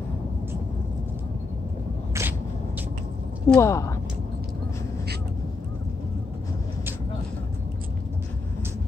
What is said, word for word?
우와.